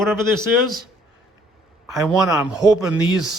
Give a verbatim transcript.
whatever this is, I want, I'm hoping these